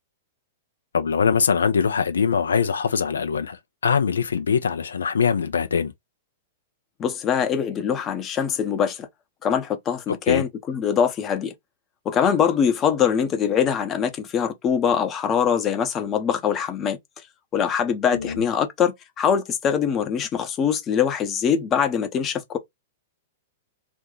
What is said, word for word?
طب لو أنا مثلًا عندي لوحة قديمة وعايز أحافظ على ألوانها، أعمل إيه في البيت علشان أحميها من البهتان؟ بُص بقى ابعد اللوحة عن الشمس المباشرة، وكمان حطها في أوكي. مكان تكون الإضاءة فيه هادية، وكمان برضه يُفضّل إن أنت تبعدها عن أماكن فيها رطوبة أو حرارة زي مثلًا المطبخ أو الحمام، ولو حابب بقى إمم. تحميها أكتر حاول تستخدم ورنيش مخصوص للوح الزيت بعد ما تنشف ك